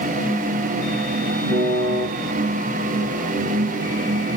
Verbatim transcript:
(no speech)